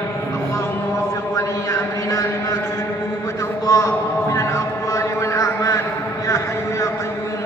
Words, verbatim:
اللهم وفق ولي أمرنا لما تحبه وترضاه من الأقوال والأعمال يا حي يا قيوم